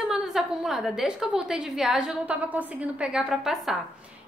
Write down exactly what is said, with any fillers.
Semanas acumuladas. Desde que eu voltei de viagem, eu não tava conseguindo pegar pra passar.